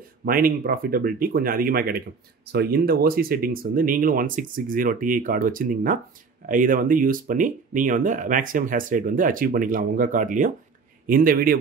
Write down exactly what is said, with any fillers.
Mining profitability கொஞ்சம் அதிகமாக கிடைக்கும். ஸோ இந்த ஓசி செட்டிங்ஸ் வந்து நீங்களும் one six six zero DI card வச்சுருந்தீங்கன்னா இதை வந்து யூஸ் பண்ணி நீங்கள் வந்து மேக்ஸிமம் ஹேஷ் ரேட் வந்து அச்சீவ் பண்ணிக்கலாம் உங்கள் கார்ட்லேயும். இந்த வீடியோ